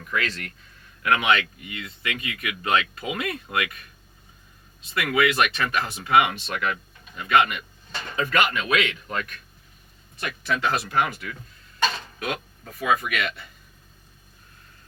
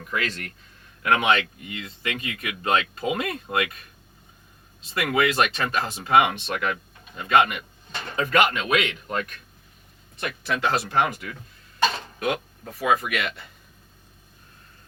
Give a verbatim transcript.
crazy. And I'm like, you think you could, like, pull me? Like, this thing weighs like ten thousand pounds. Like, I've, I've gotten it, I've gotten it weighed. Like, it's like ten thousand pounds, dude. Oh, before I forget.